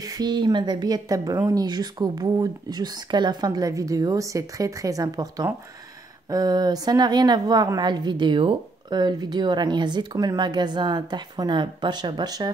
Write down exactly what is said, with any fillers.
فيه ماذا بيا تتبعوني jusqu'au bout, jusqu'à la fin de la vidéo, c'est très très important. euh, ça n'a rien à voir مع الفيديو. الفيديو راني هزيتكم المغازان تحفونه برشا برشا